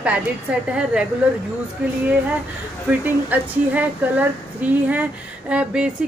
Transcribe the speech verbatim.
padded set है, regular use के लिए है, फिटिंग अच्छी है, कलर थ्री है, बेसिक